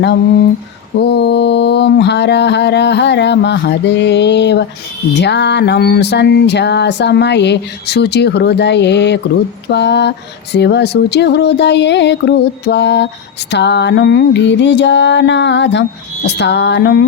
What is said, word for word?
ఓం హర హర హర మహదేవ ధ్యానం సంధ్యా సమయే శుచిహృదయే కృత్వా శివ శుచిహృదయే కృత్వా స్థానం గిరిజానాథం స్థానం